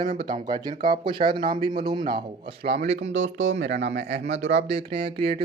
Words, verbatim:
मैं बताऊंगा जिनका आपको शायद नाम भी मालूम ना हो। अस्सलाम वालेकुम दोस्तों, मेरा नाम है अहमद और आप देख रहे हैं क्रिएटिव